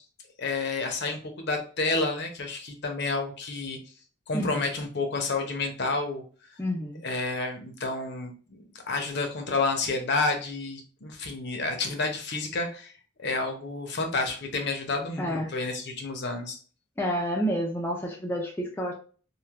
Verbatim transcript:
eh, a sair um pouco da tela, né, que eu acho que também é algo que Uhum. compromete um pouco a saúde mental, Uhum. eh, então ajuda a controlar a ansiedade, enfim, a atividade física é algo fantástico e tem me ajudado É. muito aí nesses últimos anos. É mesmo, nossa, atividade física